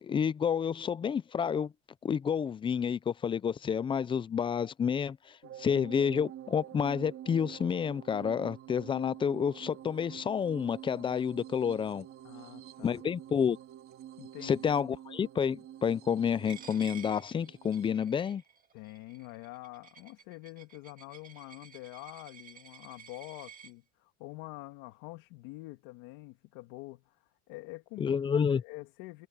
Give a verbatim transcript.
igual eu sou bem fraco, eu, igual o vinho aí que eu falei com você, é mais os básicos mesmo. Cerveja eu compro mais, é Pilsen mesmo, cara. Artesanato eu, eu só tomei só uma, que é a da Ilda Calorão, Ah, mas tá. bem pouco. Você tem Entendi. alguma aí para recomendar assim, que combina bem? Tenho, aí a, uma cerveja artesanal e uma Amber Ale, uma, uma Bock, ou uma, uma Rauch Beer também, fica boa. É, é comum, Hum, é cerveja